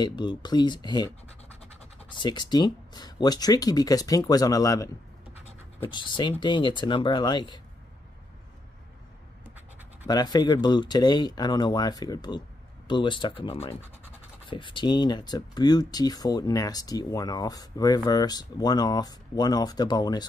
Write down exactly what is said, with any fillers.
hit blue. Please hit sixty. Was tricky because pink was on eleven. Which, same thing, it's a number I like. But I figured blue. Today, I don't know why I figured blue. Blue was stuck in my mind. fifteen, that's a beautiful, nasty one off. Reverse, one off, one off the bonus.